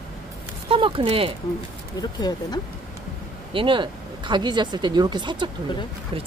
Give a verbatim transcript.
파마 크네. 응. 이렇게 해야 되나? 얘는 각이 졌을 땐 이렇게 살짝 돌려. 그래? 그렇지.